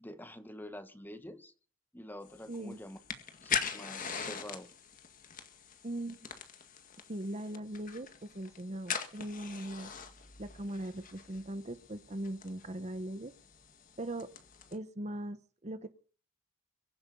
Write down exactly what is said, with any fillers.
de, ah, de lo de las leyes y la otra como Sí. llama más cerrado. Mm, sí, la de las leyes es el Senado, pero de igual manera la Cámara de Representantes pues también se encarga de leyes, pero es más, lo que